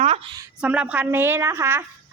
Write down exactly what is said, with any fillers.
เนาะสำหรับคันนี้นะคะ